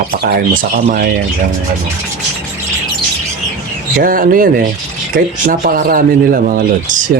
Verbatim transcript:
Papakain mo sa kamay hanggang ano. Kaya ano yan eh, kahit napakarami nila mga lods. Yan.